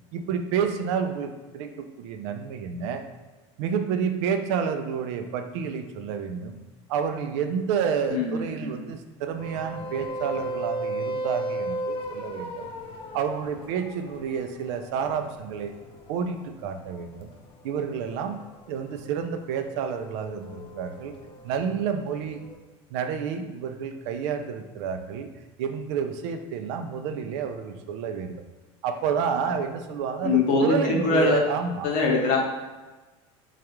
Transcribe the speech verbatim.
இப்படி பேசினால் உங்களுக்கு கிடைக்கக்கூடிய நன்மை என்ன? மிகப்பெரிய பேச்சாளர்களுடைய பட்டியலை சொல்ல வேண்டும். அவர்கள் எந்த துறையில் வந்து திறமையான பேச்சாளர்களாக இருந்தார்கள் என்று சொல்ல வேண்டும். அவர்களுடைய பேச்சினுடைய சில சாராம்சங்களை கோடிட்டு காட்ட வேண்டும். இவர்கள் எல்லாம் வந்து சிறந்த பேச்சாளர்களாக இருந்திருக்கிறார்கள், நல்ல மொழி நடையை இவர்கள் கையாண்டிருக்கிறார்கள் என்கிற விஷயத்தை எல்லாம் முதலிலே அவர்கள் சொல்ல வேண்டும். அப்போதான் என்ன சொல்லுவாங்க,